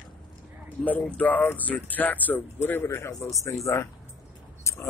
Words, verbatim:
little dogs or cats or whatever the hell those things are.